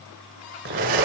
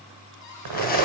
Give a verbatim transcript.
(no speech)